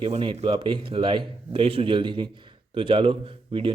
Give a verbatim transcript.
કે બને એટલું આપણે લાવી દઈશું જલ્દીથી. તો ચાલો વિડીયો